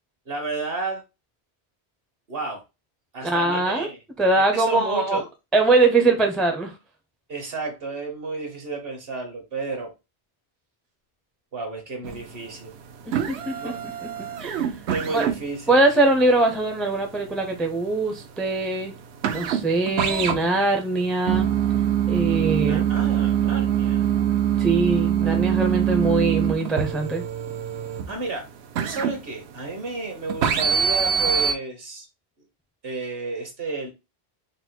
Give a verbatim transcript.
La verdad, wow. Hasta a mí Ah, me, te me da hizo mucho. como... Es muy difícil pensarlo. Exacto, es muy difícil de pensarlo, pero, wow, es que es muy difícil. No, es muy Pu- difícil. Puede ser un libro basado en alguna película que te guste, no sé, Narnia. eh, Na- ah, Narnia. sí, Narnia es realmente muy, muy interesante. Ah, mira, ¿tú sabes qué? A mí me, me gustaría, pues, eh, este,